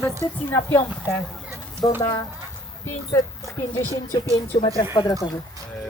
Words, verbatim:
Inwestycji na piątkę, bo na pięćset pięćdziesięciu pięciu metrach kwadratowych.